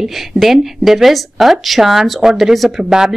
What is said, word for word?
then there is a chance or there is a probability